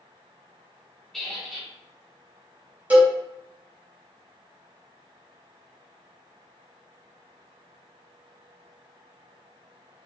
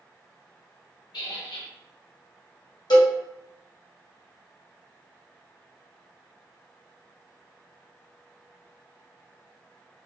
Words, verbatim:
(no speech)